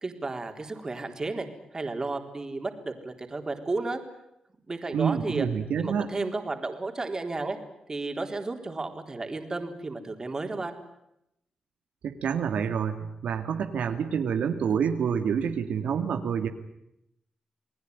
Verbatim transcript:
cái và cái sức khỏe hạn chế này, hay là lo đi mất được là cái thói quen cũ nữa. Bên cạnh đó Ừm, cũng thì, à, nhiều ý kiến nếu mà có ha. thêm các hoạt động hỗ trợ nhẹ nhàng ấy, thì nó sẽ giúp cho họ có thể là yên tâm khi mà thử cái mới đó bạn. Chắc chắn là vậy rồi. Và có cách nào giúp cho người lớn tuổi vừa giữ giá trị truyền thống mà vừa giữ